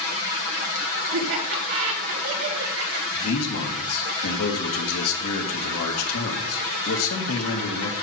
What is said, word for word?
These lines, and those which exist nearer to the large towns, will simply render their